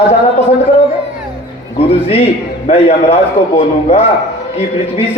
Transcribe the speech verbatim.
जाना पसंद करोगे? गुरुजी, मैं यमराज को बोलूंगा कि पृथ्वी से